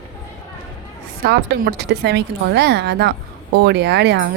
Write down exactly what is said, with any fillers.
சாப்பிட்டு முடிச்சுட்டு சமைக்கணும்ல, அதான் ஓடி ஆடி அங்கே